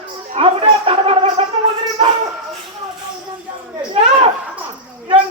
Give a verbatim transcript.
அப்படியே